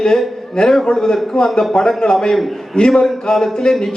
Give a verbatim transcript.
நிறைவேற்றுவதற்கு அந்த படங்கள் அமையும். இனிவரும் காலத்திலே